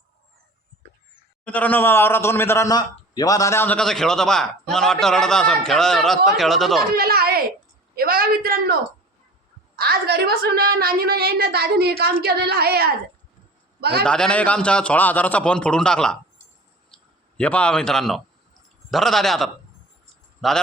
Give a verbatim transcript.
मित्रांनो वावरातून मित्रांनो जेव्हा दादा आमचं कसं खेळत बा तुम्हाला वाटतं रडत असं खेळ रस्त खेळत होतो आहे हे बघा मित्रांनो आज घरी बसून नानीनं येईन ना दादाने हे काम केलेलं आहे आज बघा दादाने एक आमचा सोळा हजाराचा फोन फोडून टाकला हे पहा मित्रांनो धर दादा हातात